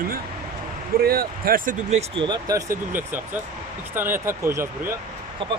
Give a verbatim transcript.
Buraya terse dubleks diyorlar. Terse dubleks yapacağız. İki tane yatak koyacağız buraya. Kapak